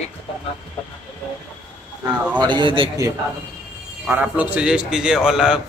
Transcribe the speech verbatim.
हाँ और ये देखिए, और आप लोग सजेस्ट कीजिए और